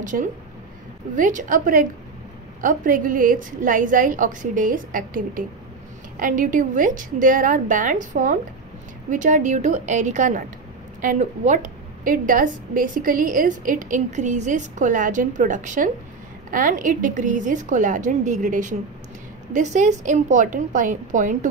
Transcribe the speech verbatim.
which upreg upregulates lysyl oxidase activity, and due to which there are bands formed which are due to areca nut. And what it does basically is it increases collagen production and it decreases collagen degradation. This is important point to